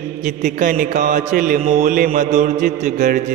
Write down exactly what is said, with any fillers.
जित कनिकाचल मोले मधुर जित गर्जित